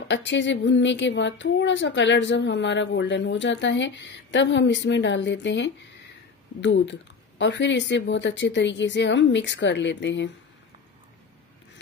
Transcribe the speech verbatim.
अच्छे से भुनने के बाद थोड़ा सा कलर जब हमारा गोल्डन हो जाता है तब हम इसमें डाल देते हैं दूध और फिर इसे बहुत अच्छे तरीके से हम मिक्स कर लेते हैं।